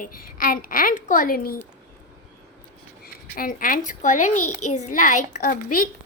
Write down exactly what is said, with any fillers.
An ant colony. An ant colony is like a big